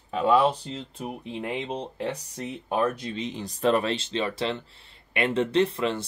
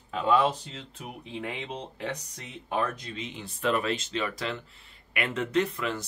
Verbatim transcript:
allows you to enable S C R G B instead of H D R ten, and the difference